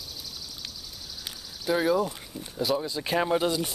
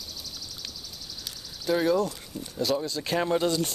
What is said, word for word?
There we go. As long as the camera doesn't